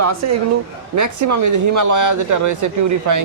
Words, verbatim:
আছে এগুলো ম্যাক্সিমাম এই যে হিমালয়া যেটা রয়েছে পিউরিফাইং